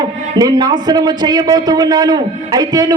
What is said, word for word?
నేను నాశనము చేయబోతూ ఉన్నాను, అయితే